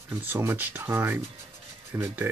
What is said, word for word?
and so much time in a day.